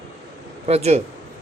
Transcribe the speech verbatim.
ప్రజ్జు